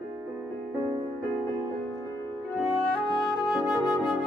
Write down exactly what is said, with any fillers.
(no speech)